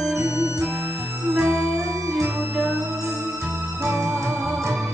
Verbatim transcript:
(no speech)